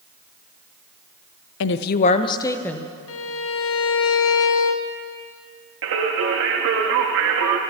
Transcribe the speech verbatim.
And if you are mistaken,